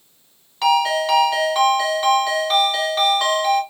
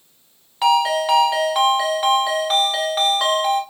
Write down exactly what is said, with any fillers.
(no speech)